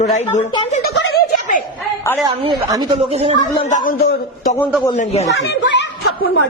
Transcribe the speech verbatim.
Right cancel তো করে দিয়েছি আপনি। আরে আমি আমি তো লোকেশনে ঢুকলাম তখন তো তখন তো বললেন ক্যান্সেল।